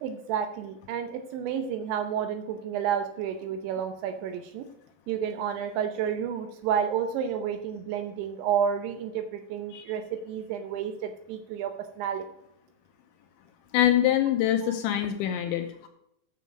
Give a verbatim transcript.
Exactly, and it's amazing how modern cooking allows creativity alongside tradition. You can honor cultural roots while also innovating, blending, or reinterpreting recipes in ways that speak to your personality. And then there's the science behind it.